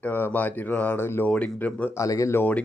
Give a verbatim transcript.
മാറ്റിയിട്ടുള്ളതാണ് loading drum അല്ലെങ്കിൽ loading